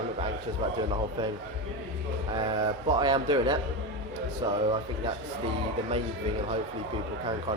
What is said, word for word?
I'm a bit anxious about doing the whole thing, uh, but I am doing it, so I think that's the, the main thing, and hopefully people can kind of